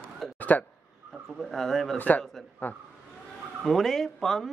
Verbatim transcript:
മോനെ